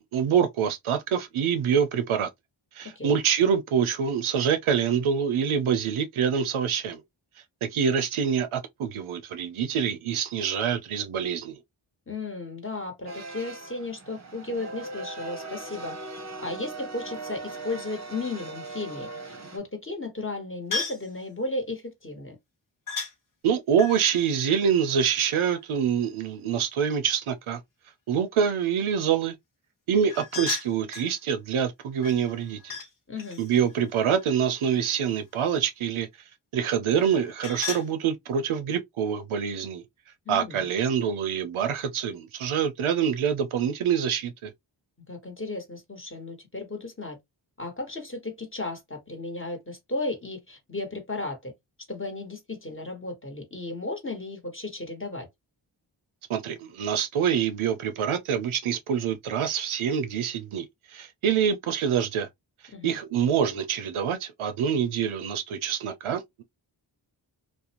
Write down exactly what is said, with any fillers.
уборку остатков и биопрепараты. Окей. Мульчируй почву, сажай календулу или базилик рядом с овощами. Такие растения отпугивают вредителей и снижают риск болезней. М, да, про такие растения, что отпугивают, не слышала. Спасибо. А если хочется использовать минимум химии, вот какие натуральные методы наиболее эффективны? Ну, овощи и зелень защищают м, настоями чеснока, лука или золы. Ими опрыскивают листья для отпугивания вредителей. Мгм. Биопрепараты на основе сенной палочки или триходермы хорошо работают против грибковых болезней, а М, календулу и бархатцы сажают рядом для дополнительной защиты. Как интересно, слушай, ну теперь буду знать. А как же все-таки часто применяют настои и биопрепараты, чтобы они действительно работали? И можно ли их вообще чередовать? Смотри, настои и биопрепараты обычно используют раз в семь-десять дней или после дождя. Мгм. Их можно чередовать одну неделю настой чеснока,